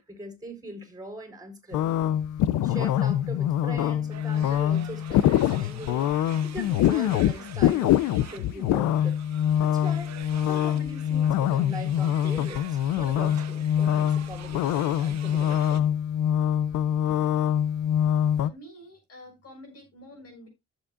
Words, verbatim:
because they feel raw and unscripted. Shared laughter with friends or family also strengthens the memory because joy becomes tied to people you bond with. That's why some comedy scenes become lifelong favorites. What about you? What makes a comedy scene unforgettable for you? For me, a comedic moment